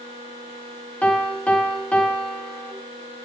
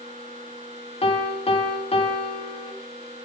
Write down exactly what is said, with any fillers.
(no speech)